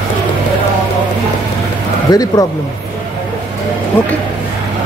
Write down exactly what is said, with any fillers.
Very problem. Okay.